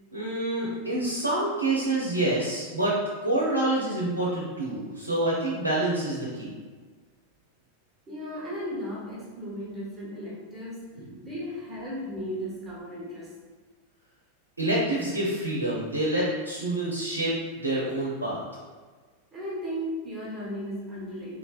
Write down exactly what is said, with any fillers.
Mm, in some cases, yes, but core knowledge is important too. So I think balance is the key. Yeah, and I love exploring different electives. They help me discover interests. Electives give freedom, they let students shape their own path. And I think peer learning is underrated.